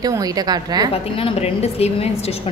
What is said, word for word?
உங்ககிட்ட காட்டுறேன். பார்த்தீங்கன்னா நம்ம ரெண்டு ஸ்லீவுமே ஸ்டிச்